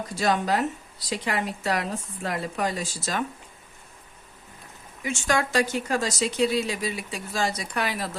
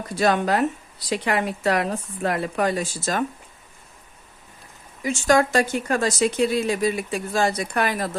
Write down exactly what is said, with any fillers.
bakacağım ben. Şeker miktarını sizlerle paylaşacağım. üç dört dakikada şekeriyle birlikte güzelce kaynadı.